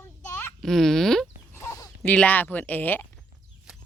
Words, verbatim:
อืมลีลาเพิ่นแอะ